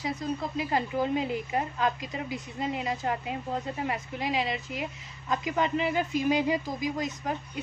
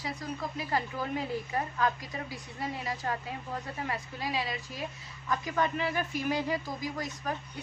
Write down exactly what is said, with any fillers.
उनको अपने कंट्रोल में लेकर आपकी तरफ डिसीजन लेना चाहते हैं। बहुत ज़्यादा मैस्कुलिन एनर्जी है। आपके पार्टनर अगर फीमेल है तो भी वो इस वक्त